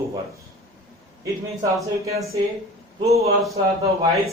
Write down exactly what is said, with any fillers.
verbs. It means also you can say proverbs are the wise